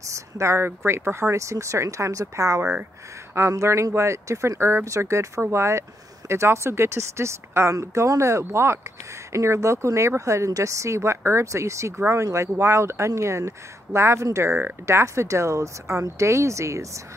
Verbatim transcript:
that are great for harnessing certain times of power, um, learning what different herbs are good for what. It's also good to just um, go on a walk in your local neighborhood and just see what herbs that you see growing, like wild onion, lavender, daffodils, um, daisies.